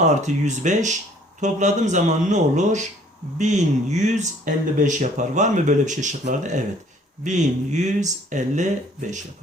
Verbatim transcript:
artı yüz beş topladığım zaman ne olur? bin yüz elli beş yapar. Var mı böyle bir şey şıklarda? Evet. bin yüz elli beş yapar.